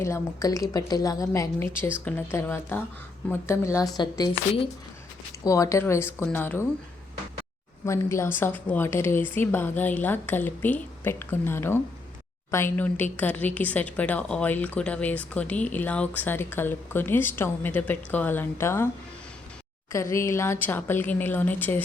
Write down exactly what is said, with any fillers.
ఇలా ముక్కలకి పట్టేలాగా మ్యాగ్నేట్ చేసుకున్న తర్వాత మొత్తం ఇలా సర్దేసి వాటర్ వేసుకున్నారు. వన్ గ్లాస్ ఆఫ్ వాటర్ వేసి బాగా ఇలా కలిపి పెట్టుకున్నారు. పైనుండి కర్రీకి సరిపడా ఆయిల్ కూడా వేసుకొని ఇలా ఒకసారి కలుపుకొని స్టవ్ మీద పెట్టుకోవాలంట. కర్రీ ఇలా చేపల గిన్నెలోనే చేసి